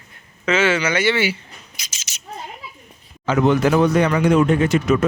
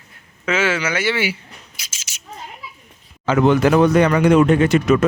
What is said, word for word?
মেলায় যাবি? আর বলতে না বলতে আমরা কিন্তু উঠে গেছি টোটো।